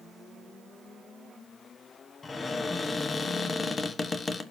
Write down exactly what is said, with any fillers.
(no speech)